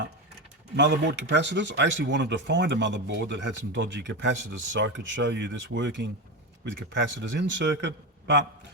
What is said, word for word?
Motherboard capacitors. I actually wanted to find a motherboard that had some dodgy capacitors so I could show you this working with capacitors in circuit, but